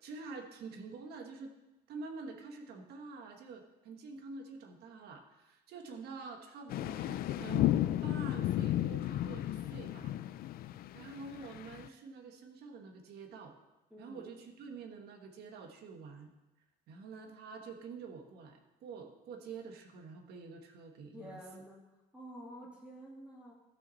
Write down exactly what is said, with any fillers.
其实还挺成功的，就是他慢慢的开始长大，就很健康的就长大了，就长到差不多嗯半岁，差不多一岁吧。然后我们是那个乡下的那个街道，然后我就嗯去对面的那个街道去玩，然后呢，他就跟着我过来，过过街的时候，然后被一个车给压死。天呐，哦天呐，